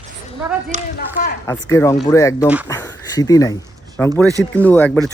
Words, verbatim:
আজকে রংপুরে একদম শীতই নাই। রংপুরে শীত কিন্তু একবারে